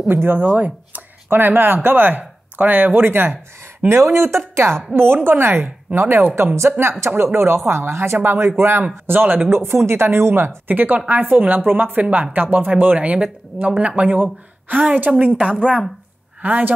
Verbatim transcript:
bình thường thôi. Con này mới là đẳng cấp này, con này vô địch này. Nếu như tất cả bốn con này nó đều cầm rất nặng, trọng lượng đâu đó khoảng là hai trăm ba mươi gram, do là được độ full titanium mà, thì cái con iPhone mười lăm Pro Max phiên bản carbon fiber này anh em biết nó nặng bao nhiêu không? hai trăm lẻ tám gram. hai trăm